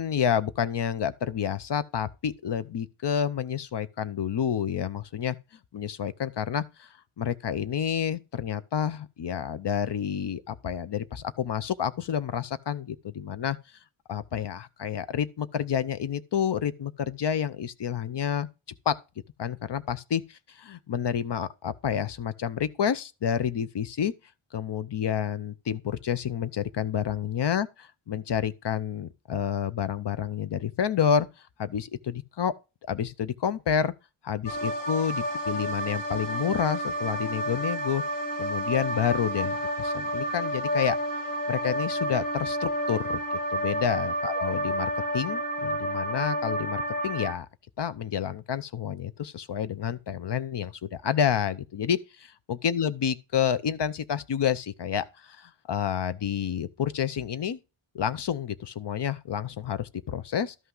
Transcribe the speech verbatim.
Ya bukannya nggak terbiasa, tapi lebih ke menyesuaikan dulu ya, maksudnya menyesuaikan karena mereka ini ternyata ya dari apa ya, dari pas aku masuk aku sudah merasakan gitu di mana apa ya, kayak ritme kerjanya ini tuh ritme kerja yang istilahnya cepat gitu kan, karena pasti menerima apa ya, semacam request dari divisi, kemudian tim purchasing mencarikan barangnya, mencarikan, eee, barang-barangnya dari vendor, habis itu diko habis itu di-compare, habis itu dipilih mana yang paling murah setelah dinego-nego, kemudian baru deh dipesan. Ini kan jadi kayak mereka ini sudah terstruktur gitu, beda kalau di marketing, yang di mana kalau di marketing ya kita menjalankan semuanya itu sesuai dengan timeline yang sudah ada gitu. Jadi mungkin lebih ke intensitas juga sih kayak, eee, di purchasing ini langsung gitu, semuanya langsung harus diproses,